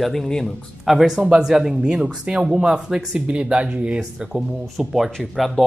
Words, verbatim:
em Linux. A versão baseada em Linux tem alguma flexibilidade extra, como suporte para